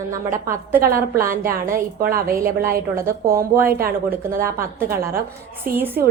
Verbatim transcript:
നമ്മുടെ പത്ത് colour plant ആണ് ഇപ്പോൾ അവൈലബിൾ ആയിട്ടുള്ളത്. കോംബോ ആയിട്ടാണ് കൊടുക്കുന്നത് ആ പത്ത് കളറും. C C